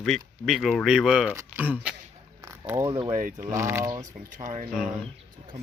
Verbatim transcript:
big big river all the way to Laos, from China mm. to